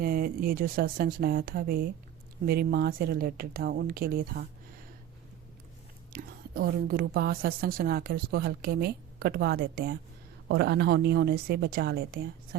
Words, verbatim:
ये जो सत्संग सुनाया था वे मेरी माँ से रिलेटेड था, उनके लिए था। और गुरुपाद सत्संग सुनाकर उसको हल्के में कटवा देते हैं और अनहोनी होने से बचा लेते हैं।